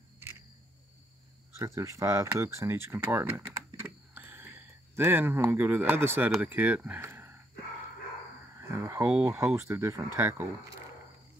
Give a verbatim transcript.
Looks like there's five hooks in each compartment. Then when we go to the other side of the kit, we have a whole host of different tackle